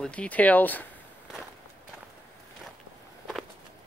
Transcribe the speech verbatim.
The details.